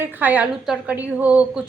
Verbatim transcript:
খাই, আলুর তরকারি হোক,